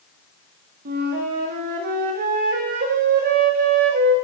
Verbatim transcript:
(no speech)